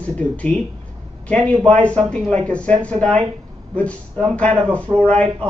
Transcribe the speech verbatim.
sensitive teeth. Can you buy something like a Sensodyne with some kind of a fluoride